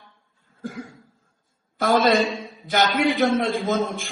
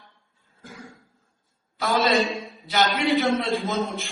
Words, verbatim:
তাহলে জাতির জন্য জীবন উৎসর্গ